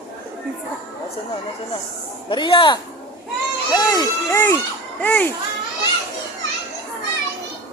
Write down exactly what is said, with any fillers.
Nasaan na? Nasaan na? Maria! Hey! Hey! Hey!